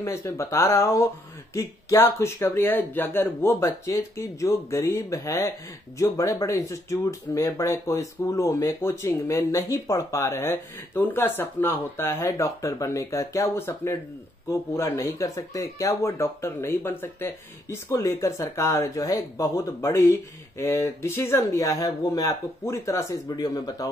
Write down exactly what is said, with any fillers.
मैं इसमें बता रहा हूं कि क्या खुशखबरी है अगर वो बच्चे की जो गरीब है, जो बड़े बड़े इंस्टीट्यूट्स में, बड़े कोई स्कूलों में, कोचिंग में नहीं पढ़ पा रहे हैं, तो उनका सपना होता है डॉक्टर बनने का। क्या वो सपने को पूरा नहीं कर सकते? क्या वो डॉक्टर नहीं बन सकते? इसको लेकर सरकार जो है एक बहुत बड़ी डिसीजन लिया है, वो मैं आपको पूरी तरह से इस वीडियो में बताऊंगा।